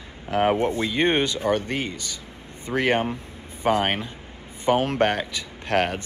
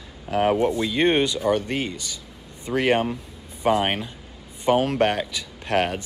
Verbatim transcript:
Uh, what we use are these three M Fine foam-backed pads.